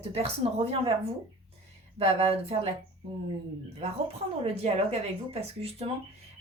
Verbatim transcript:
cette personne revient vers vous, va, va, faire de la, va reprendre le dialogue avec vous parce que justement,